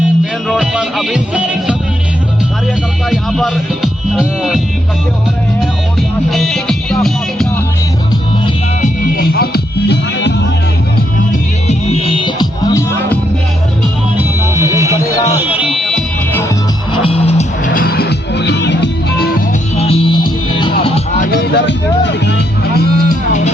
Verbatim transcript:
Main road पर अभी सभी कार्यकर्ता यहाँ पर इकट्ठे हो रहे हैं और यहाँ से पूरा काफिला बनेगा। आगे इधर